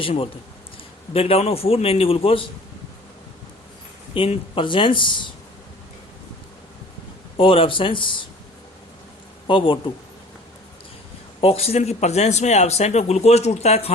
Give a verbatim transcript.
बोलते हैं। Breakdown of food mainly glucose in presence और absence of O two. Oxygen की प्रेजेंस में एब्सेंट और ग्लूकोज टूटता है